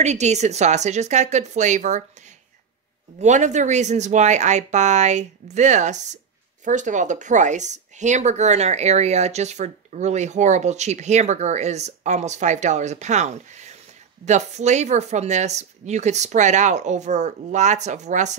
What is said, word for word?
pretty decent sausage. It's got good flavor. One of the reasons why I buy this, first of all, the price. Hamburger in our area, just for really horrible cheap hamburger, is almost five dollars a pound. The flavor from this, you could spread out over lots of recipes.